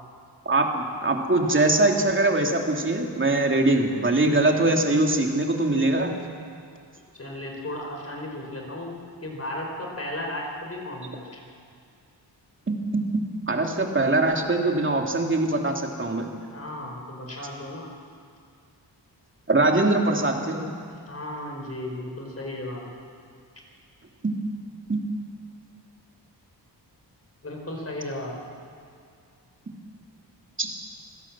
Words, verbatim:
आप आपको जैसा इच्छा करे वैसा पूछिए, मैं रेडी हूँ, भले ही गलत हो या सही हो, सीखने को तो मिलेगा। चलिए थोड़ा आसानी पूछ लेता हूँ कि भारत का पहला राष्ट्रपति कौन था? भारत का पहला राष्ट्रपति तो बिना ऑप्शन के भी बता सकता हूँ मैं। हाँ तो बता दो ना। राजेंद्र प्रसाद थे। हाँ जी बिल्कुल सही जवाब, बिल्कुल सही जवाब।